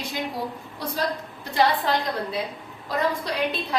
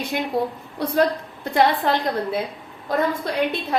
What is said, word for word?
patient को उस वक्त पचास साल का बंदा है और हम उसको एंटी